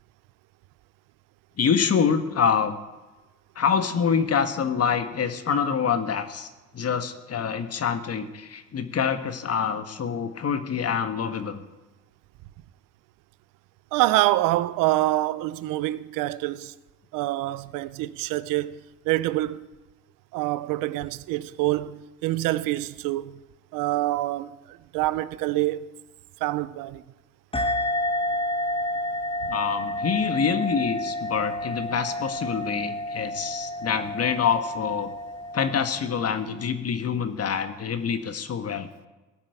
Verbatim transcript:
You should. Uh, House Moving Castle like is another one that's just uh, enchanting. The characters are so quirky and lovable. I have, have uh, it's moving castles. Uh, spends it's such a relatable uh, protagonist. Its whole himself is so uh, dramatically family planning. Um, he really is, but in the best possible way. It's that blend of uh, fantastical and deeply human that Ghibli does so well.